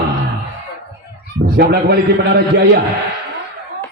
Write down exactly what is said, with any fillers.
Bersiaplah kembali tim Menara Jaya.